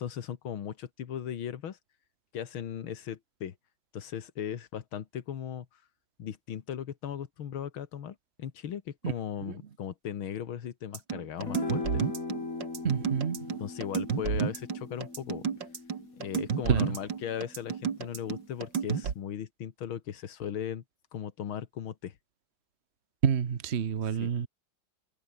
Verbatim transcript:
Entonces son como muchos tipos de hierbas que hacen ese té. Entonces es bastante como distinto a lo que estamos acostumbrados acá a tomar en Chile, que es como, como té negro, por así decirlo, más cargado, más fuerte. Uh-huh. Entonces igual puede a veces chocar un poco. Eh, es como claro. normal que a veces a la gente no le guste porque es muy distinto a lo que se suele como tomar como té. Mm, sí, igual sí.